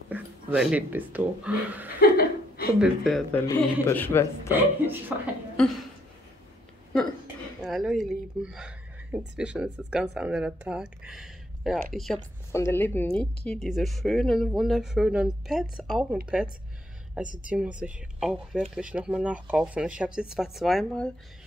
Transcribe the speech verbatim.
Sei lieb bist du. Du bist sehr, sehr liebe Schwester. Ich weiß. Hallo ihr Lieben. Inzwischen ist es ein ganz anderer Tag. Ja, ich habe von der lieben Niki diese schönen, wunderschönen Pads, Augenpads. Also die muss ich auch wirklich nochmal nachkaufen. Ich habe sie zwar zweimal